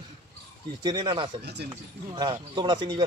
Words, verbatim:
চিনি না না চিনি হ্যাঁ তোমরা চিনিবে